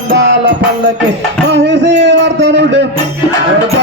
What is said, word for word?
పల్లకి మహిషి వర్ధనుడు